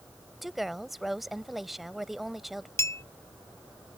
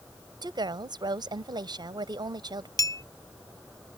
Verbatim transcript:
Two girls, Rose and Felicia, were the only children.